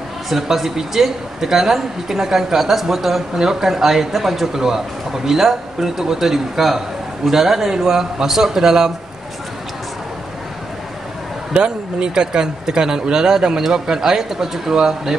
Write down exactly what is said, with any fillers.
Selepas dipicit, tekanan dikenakan ke atas botol menyebabkan air terpancur keluar. Apabila penutup botol dibuka, udara dari luar masuk ke dalam dan meningkatkan tekanan udara dan menyebabkan air terpancur keluar dari